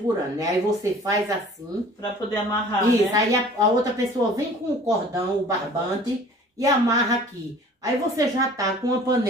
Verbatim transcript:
Né? Aí você faz assim. Pra poder amarrar, isso, né? Aí a, a outra pessoa vem com o cordão, o barbante, e amarra aqui. Aí você já tá com a panela